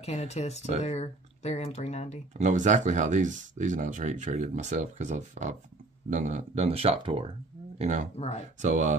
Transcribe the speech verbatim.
can attest to but their their M three ninety. I know exactly how these these knives are heat treated myself because I've I've done the done the shop tour, you know. Right. So uh,